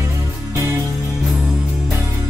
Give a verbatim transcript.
(no speech)